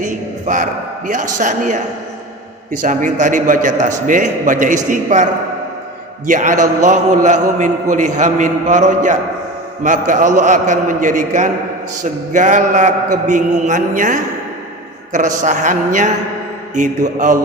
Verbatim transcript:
istighfar biasa nih ya. Di samping tadi baca tasbih, baca istighfar. Ja'alallahu lahu min kulli hammin faraja, maka Allah akan menjadikan segala kebingungannya, keresahannya itu Allah